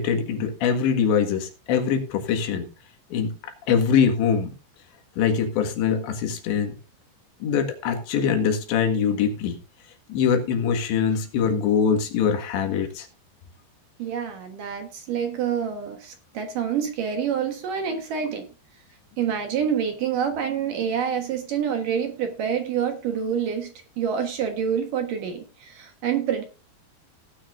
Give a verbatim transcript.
into every devices, every profession, in every home, like a personal assistant that actually understand you deeply, your emotions, your goals, your habits. Yeah, that's like a that sounds scary also and exciting. Imagine waking up and an A I assistant already prepared your to-do list, your schedule for today, and pre-